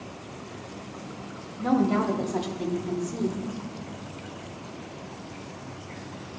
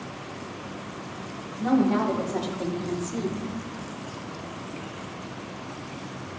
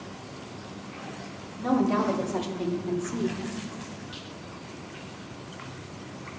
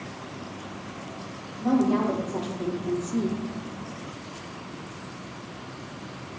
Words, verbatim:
No one doubted that such a thing had been seen.